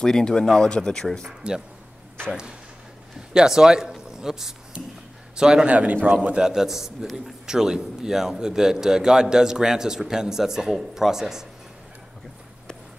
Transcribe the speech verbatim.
leading to a knowledge of the truth. Yep. Sorry. Yeah, so I, oops. So I don't have any problem with that. That's truly, you know, that uh, God does grant us repentance. That's the whole process.